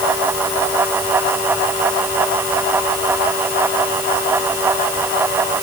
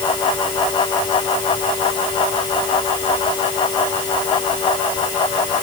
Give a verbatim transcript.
(no speech)